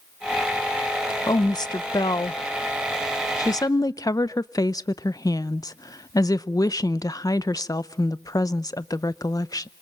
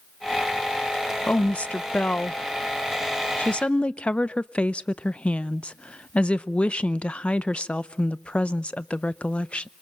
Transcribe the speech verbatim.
Oh, Mister Bell. She suddenly covered her face with her hands, as if wishing to hide herself from the presence of the recollection.